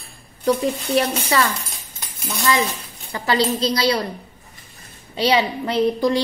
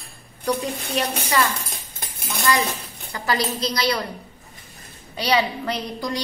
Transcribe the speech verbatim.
two fifty ang isa. Mahal sa palengke ngayon. Ayan, may tuloy